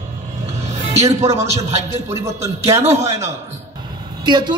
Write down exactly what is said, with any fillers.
এরপরে মানুষের ভাগ্যের পরিবর্তন কেন হয় না? তেঁতুল